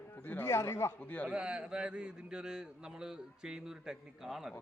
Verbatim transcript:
പുതിയ അറിവാ. അതായത് ഇതിന്റെ ഒരു നമ്മൾ ചെയ്യുന്ന ഒരു ടെക്നിക്കാണ്.